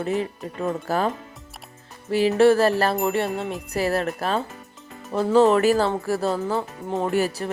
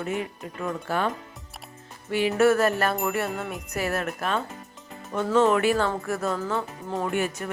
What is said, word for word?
കൂടി ഇട്ട് കൊടുക്കാം. വീണ്ടും ഇതെല്ലാം കൂടി ഒന്ന് മിക്സ് ചെയ്തെടുക്കാം. ഒന്നുകൂടി നമുക്കിതൊന്ന് മൂടി വെച്ച്